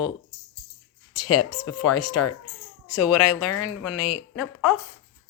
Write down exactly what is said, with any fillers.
tips before I start. So what I learned when I, nope, off.